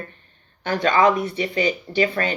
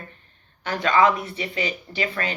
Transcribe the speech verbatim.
under all these different different